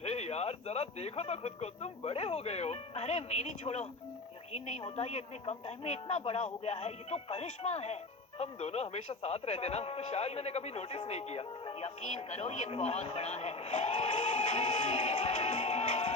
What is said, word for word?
यार जरा देखो तो खुद को, तुम बड़े हो गए हो। अरे मेरी छोड़ो, यकीन नहीं होता ये इतने कम टाइम में इतना बड़ा हो गया है। ये तो करिश्मा है। हम दोनों हमेशा साथ रहते ना, तो शायद मैंने कभी नोटिस नहीं किया। यकीन करो ये बहुत बड़ा है।